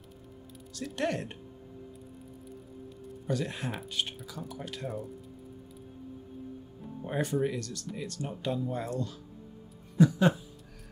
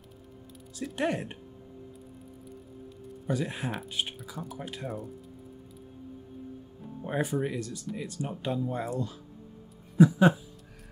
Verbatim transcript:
Is it dead? Or is it hatched? I can't quite tell. Whatever it is, it's, it's not done well.